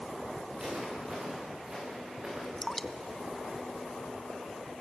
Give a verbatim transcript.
(no speech)